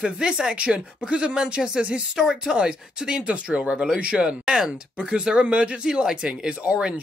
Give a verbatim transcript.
for this action because of Manchester's historic ties to the Industrial Revolution, and because their emergency lighting is orange.